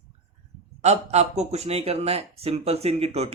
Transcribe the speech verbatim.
अब आपको कुछ नहीं करना है, सिंपल सी इनकी टोटल